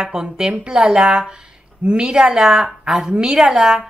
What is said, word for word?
contémplala, mírala, admírala